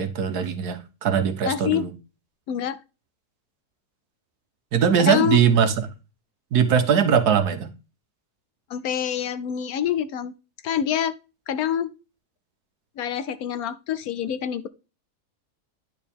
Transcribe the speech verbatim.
itu dagingnya karena di Enggak presto sih, dulu. enggak. Itu biasa Kadang dimasak di prestonya berapa lama itu? sampai ya bunyi aja gitu. Kan dia kadang nggak ada settingan waktu sih, jadi kan ikut